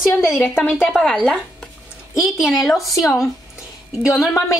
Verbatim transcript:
opción de directamente apagarla y tiene la opción, yo normalmente